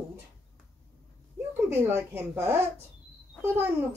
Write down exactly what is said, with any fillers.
You can be like him, Bert, but I'm not